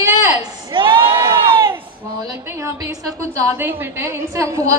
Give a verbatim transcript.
Yes. Yes. वाह, लगता है यहाँ पे ये सब कुछ ज्यादा ही फिट है, इनसे हम बहुत